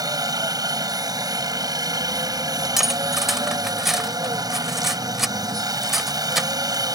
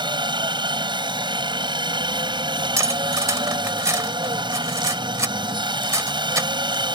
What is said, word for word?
(no speech)